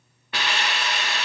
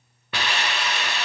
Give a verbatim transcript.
(no speech)